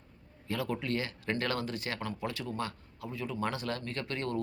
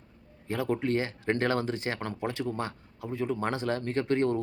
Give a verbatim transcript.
இலை கொட்டலையே, ரெண்டு இலை வந்துருச்சே, அப்போ நம்ம பொழைச்சிக்குமா அப்படின்னு சொல்லிட்டு மனசில் மிகப்பெரிய ஒரு